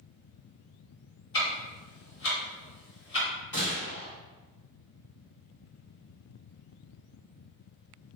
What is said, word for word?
(no speech)